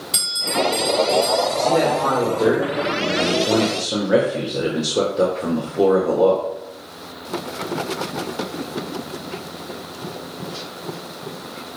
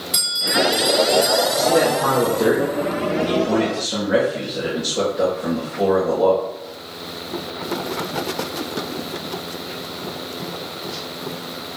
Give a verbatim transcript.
See that pile of dirt? Pointing to some refuse that had been swept up from the floor of the loft.